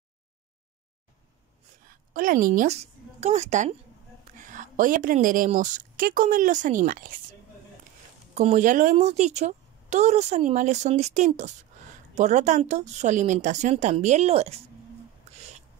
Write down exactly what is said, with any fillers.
Hola niños, ¿cómo están? Hoy aprenderemos qué comen los animales. Como ya lo hemos dicho, todos los animales son distintos, por lo tanto, su alimentación también lo es.